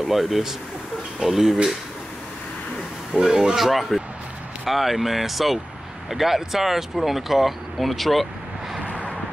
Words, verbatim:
like this, or leave it, or, or drop it. All right, man, so I got the tires put on the car, on the truck.